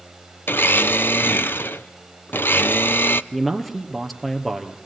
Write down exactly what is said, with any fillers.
The amount of heat lost by a body